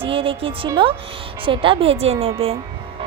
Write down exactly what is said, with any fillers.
ভিজিয়ে রেখেছিল সেটা ভেজে নেবে।